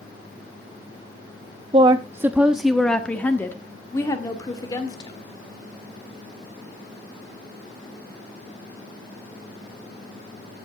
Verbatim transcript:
For, suppose he were apprehended, we have no proof against him.